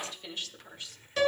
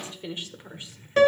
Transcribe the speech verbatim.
to finish the purse.